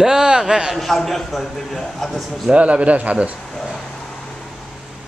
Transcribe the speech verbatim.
ده غ... لا لا بلاش عدسة.